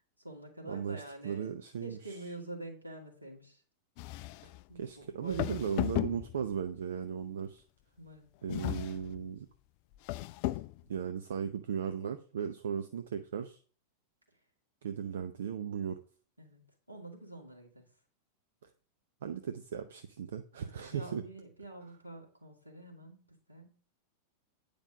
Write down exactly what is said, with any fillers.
sonuna kadar da yani Anlaştıkları şeymiş. keşke Muse'a denk gelmeseymiş. Keşke ama gelirler, onlar unutmaz bence yani onlar Umarım. eee, yani saygı duyarlar ve sonrasında tekrar gelirler diye umuyorum. Evet. Olmadı biz onlara gideriz. Hallederiz ya bir şekilde. Ya bir, bir Avrupa konseri hemen bizde